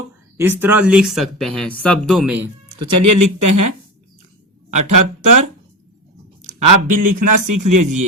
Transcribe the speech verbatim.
इस तरह लिख सकते हैं शब्दों में। तो चलिए लिखते हैं अठहत्तर। आप भी लिखना सीख लीजिए।